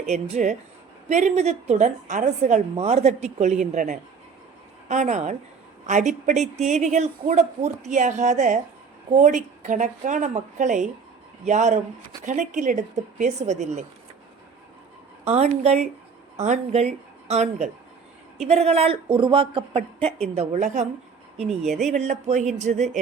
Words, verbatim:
என்று பெருமிதத்துடன் அரசுகள் மார்தட்டி கொள்கின்றன. ஆனால் அடிப்படை தேவைகள் கூட பூர்த்தியாகாத கோடிக்கணக்கான மக்களை யாரும் கணக்கில் எடுத்து பேசுவதில்லை. ஆண்கள் ஆண்கள் ஆண்கள் இவர்களால் உருவாக்கப்பட்ட இந்த உலகம் இனி எதை வெல்லப் போகின்றது